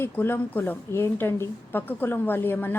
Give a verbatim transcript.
కులం కులం ఏంటండి, పక్క కులం వాళ్ళు ఏమన్నా